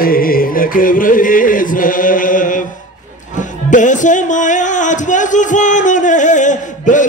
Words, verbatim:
ለክብር ይዝረብ በሰማያት በዙፋኑ